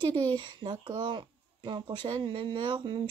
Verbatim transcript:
télé. D'accord. Dans la prochaine, même heure, même